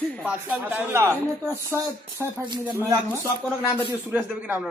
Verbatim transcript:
पाँच का टाइम ला तो सौ सौ फट में जब सब को नाम बताइए सुरेश देव के नाम